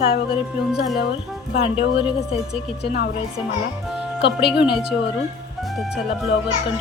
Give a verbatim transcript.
चाय वगैरे पिऊन झाल्यावर भांडे वगैरे घासायचे, किचन आवरायचे, मला कपडे घेऊन यायचे वरून. तर चला ब्लॉगर कंटिन्यू